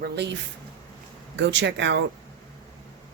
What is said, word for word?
relief. Go check out